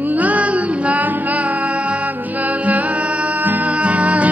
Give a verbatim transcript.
La la la.